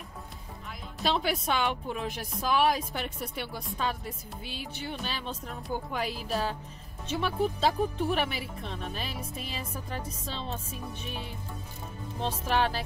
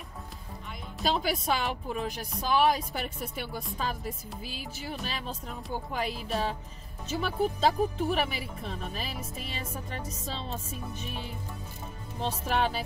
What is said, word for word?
Então, pessoal, por hoje é só. Espero que vocês tenham gostado desse vídeo, né? Mostrando um pouco aí da, de uma, da cultura americana, né? Eles têm essa tradição, assim, de mostrar, né,